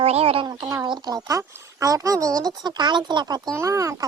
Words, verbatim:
ஒரே ஒரு மட்டும் தான் உயிர் பிழைத்தா. அதுக்கப்புறம் இது இடிச்ச காலேஜில் பார்த்தீங்கன்னா